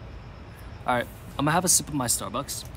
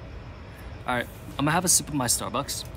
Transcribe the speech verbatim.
All right, I'm gonna have a sip of my Starbucks.